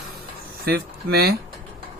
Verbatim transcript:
fifth में